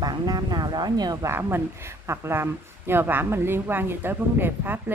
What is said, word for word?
bạn nam nào đó nhờ vả mình, hoặc là nhờ vả mình liên quan gì tới vấn đề pháp lý.